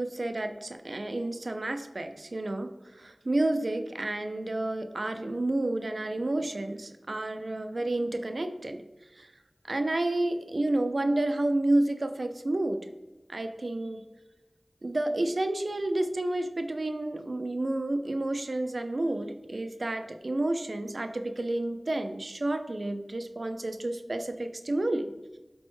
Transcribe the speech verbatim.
Say that uh, in some aspects, you know, music and uh, our mood and our emotions are uh, very interconnected. And I, you know, wonder how music affects mood. I think the essential distinguish between mo- emotions and mood is that emotions are typically intense, short lived responses to specific stimuli,